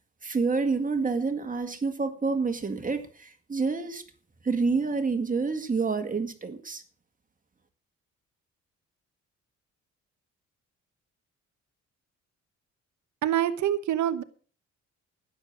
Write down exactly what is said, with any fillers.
Fear, you know, doesn't ask you for permission, it just rearranges your instincts. And I think, you know,